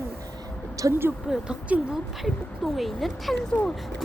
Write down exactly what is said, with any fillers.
전주부 덕진구 팔북동에 있는 탄소